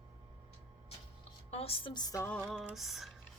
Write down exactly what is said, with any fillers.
Awesome sauce.